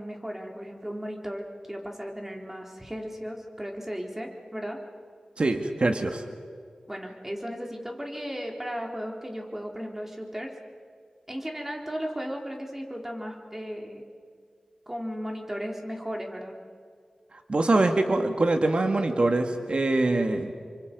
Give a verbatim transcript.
mejorar. Por ejemplo, un monitor, quiero pasar a tener más hercios, creo que se dice, ¿verdad? Sí, hercios. Bueno, eso necesito porque para juegos que yo juego, por ejemplo, shooters, en general todos los juegos creo que se disfrutan más eh, con monitores mejores, ¿verdad? Vos sabés que con, con el tema de monitores, eh,